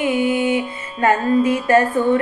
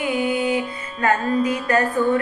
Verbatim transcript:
ನಂದಿತ ಸುರ